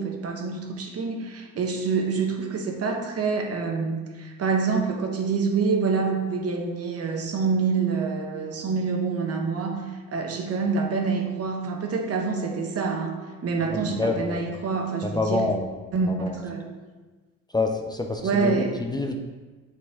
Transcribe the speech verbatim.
fait, par exemple, du dropshipping et je je trouve que c'est pas très, hem, par exemple, quand ils disent: «Oui, voilà, vous pouvez gagner, heu, cent mille, heu, cent mille euros en un mois», heu, j'ai quand même de la peine à y croire. Enfin, peut-être qu'avant c'était ça, hein, mais maintenant j'ai de la Ouais, peine à y croire. Enfin, je même veux dire, avant, même avant, notre, heu ça, c'est c'est parce que c'est des mondes ouais. qui vivent.